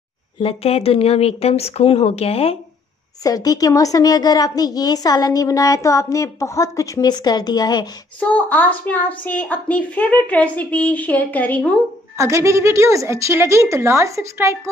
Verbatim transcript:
लगता है दुनिया में एकदम सुकून हो गया है। सर्दी के मौसम में अगर आपने ये सालन नहीं बनाया तो आपने बहुत कुछ मिस कर दिया है। सो so, आज मैं आपसे अपनी फेवरेट रेसिपी शेयर कर रही हूँ। अगर मेरी वीडियोस अच्छी लगी तो लाल सब्सक्राइब को